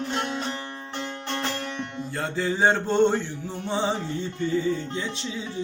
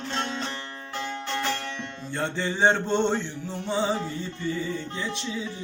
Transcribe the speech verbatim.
Ya derler boynuma ipi geçir